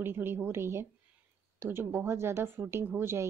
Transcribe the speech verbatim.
थोड़ी थोड़ी हो रही है। तो जो बहुत ज़्यादा फ्रूटिंग हो जाएगी